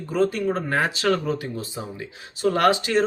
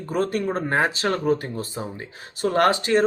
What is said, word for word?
గ్రోతింగ్ కూడా న్యాచురల్ గ్రోతింగ్ వస్తూ ఉంది. So last year